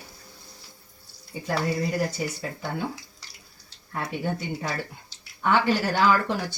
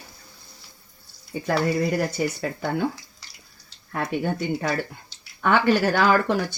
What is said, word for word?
ఇట్లా వేడివేడిగా చేసి పెడతాను, హ్యాపీగా తింటాడు. ఆకలి కదా ఆడుకొని వచ్చి